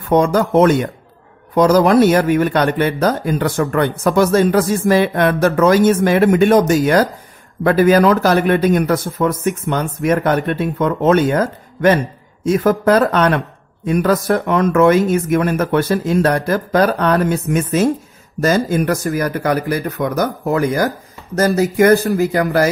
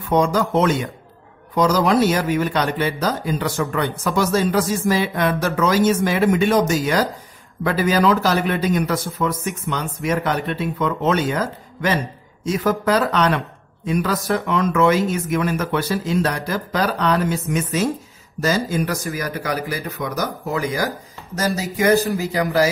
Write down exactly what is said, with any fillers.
for the whole year. For the one year, we will calculate the interest of drawing. Suppose the interest is made, uh, the drawing is made middle of the year, but we are not calculating interest for six months. We are calculating for all year. When? If a per annum interest on drawing is given in the question, in that per annum is missing, then interest we have to calculate for the whole year. Then the equation we can write